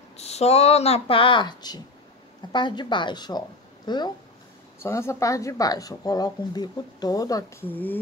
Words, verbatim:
só na parte, na parte de baixo, ó, viu? Só nessa parte de baixo, eu coloco um bico todo aqui.